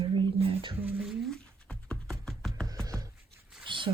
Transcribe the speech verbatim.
very naturally.